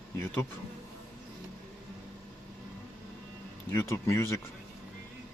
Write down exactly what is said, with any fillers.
YouTube, YouTube Music.